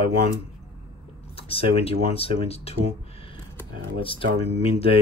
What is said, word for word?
one, seventy-one, seventy-two. Uh, let's start with midday.